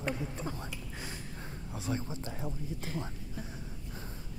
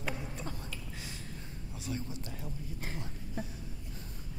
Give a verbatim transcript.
What are you doing? I was like, what the hell are you doing?